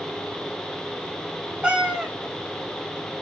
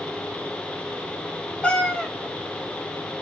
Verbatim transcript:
(no speech)